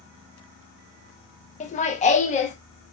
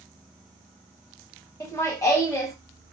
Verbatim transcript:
It's my anus.